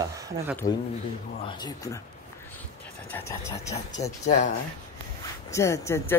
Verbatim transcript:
하나가 더 있는데, 와, 저 있구나. 짜자자자자자자. 짜자자.